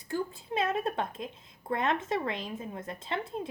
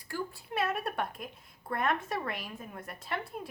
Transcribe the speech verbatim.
scooped him out of the bucket, grabbed the reins, and was attempting to